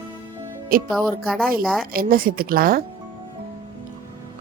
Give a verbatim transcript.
இப்போ ஒரு கடாயில் எண்ணெய் சேர்த்துக்கலாம்.